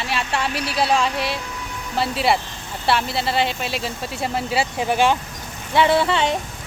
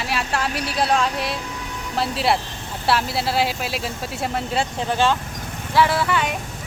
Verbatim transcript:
आणि आता आम्ही निघालो आहे मंदिरात. आता आम्ही जाणार आहे पहिले गणपतीच्या मंदिरात. हे बघा गाडो हाय